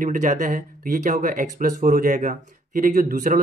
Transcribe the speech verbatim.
Centimetre ज़्यादा है तो ये क्या होगा एक्स प्लस फोर हो जाएगा। फिर एक जो दूसरा वाला